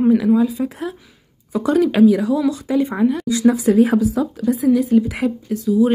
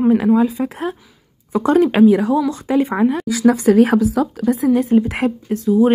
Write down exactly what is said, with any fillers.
من انواع الفاكهه فكرني باميره، هو مختلف عنها مش نفس الريحه بالظبط، بس الناس اللي بتحب الزهور